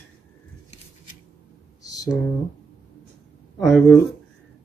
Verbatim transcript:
So I will